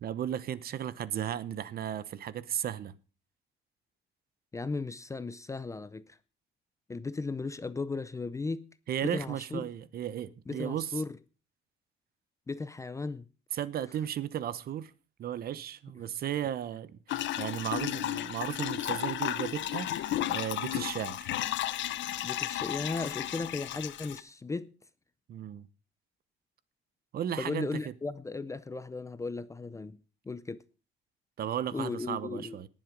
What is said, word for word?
لا بقول لك إيه، انت شكلك هتزهقني، ده احنا في الحاجات السهلة. يا عم مش سهل، مش سهل على فكرة. البيت اللي ملوش ابواب ولا شبابيك، هي بيت رخمة العصفور. شوية، هي هي بيت هي بص. العصفور. بيت الحيوان. تصدق تمشي بيت العصفور اللي هو العش، بس هي يعني معروف معروف ان الفزاعة دي اجابتها آه، بيت الشعر. بيت الش... يا قلت لك هي حاجة مش بيت. مم. قول لي طب حاجة قول لي انت قول لي آخر كده. واحدة، قول لي آخر واحدة وأنا هبقول لك واحدة تانية. قول كده. طب هقول لك واحدة قول قول صعبة بقى قول. شوية.